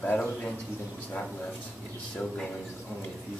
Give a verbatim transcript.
Battle of Antietam was not left. It is so going, only a few